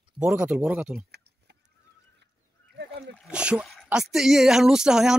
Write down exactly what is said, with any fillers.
বড় কাতল বড় কাতল আস্তে ইয়ে এখন লুচটা হয়।